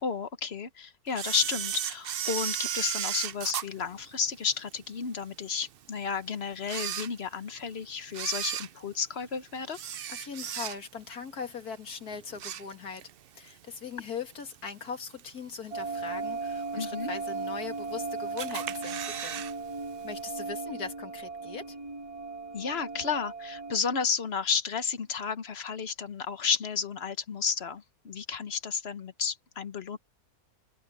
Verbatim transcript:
Oh, okay. Ja, das stimmt. Und gibt es dann auch sowas wie langfristige Strategien, damit ich, na ja, generell weniger anfällig für solche Impulskäufe werde? Auf jeden Fall, Spontankäufe werden schnell zur Gewohnheit. Deswegen hilft es, Einkaufsroutinen zu hinterfragen und Mhm. schrittweise neue, bewusste Gewohnheiten zu entwickeln. Möchtest du wissen, wie das konkret geht? Ja, klar. Besonders so nach stressigen Tagen verfalle ich dann auch schnell so in alte Muster. Wie kann ich das denn mit einem